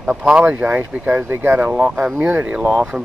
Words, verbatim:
apologize because they got a law, immunity law from